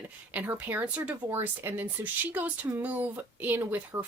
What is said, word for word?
and her parents are divorced, and then so she goes to move in with her